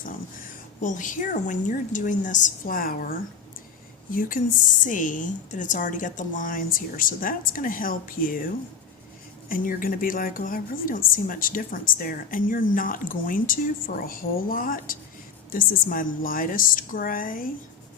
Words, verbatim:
Awesome. Well, here when you're doing this flower, you can see that it's already got the lines here, so that's going to help you. And you're going to be like, well, I really don't see much difference there. And you're not going to for a whole lot. This is my lightest gray.